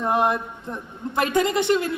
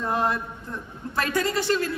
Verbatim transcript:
पैठणी कशी विणली